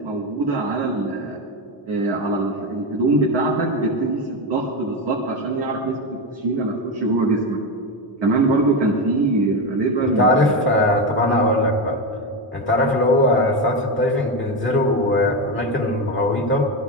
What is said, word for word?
موجودة على على الهدوم بتاعتك، بتقيس الضغط بالظبط عشان يعرف نسبة الأكسجين لما تخش جوه جسمك. كمان برضو كان في انت غالبا. عارف، آه، طب انا هقول لك بقى. انت عارف اللي هو ساعات في الدايفنج بينزلوا آه، اماكن غويطه،